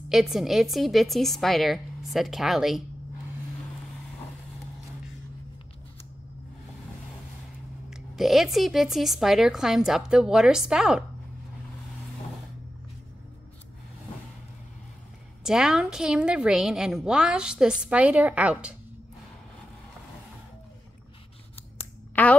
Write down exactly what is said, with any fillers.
"It's an itsy-bitsy spider," said Callie. The itsy-bitsy spider climbed up the water spout. Down came the rain and washed the spider out.